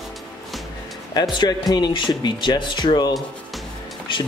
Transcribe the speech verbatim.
Abstract painting should be gestural, should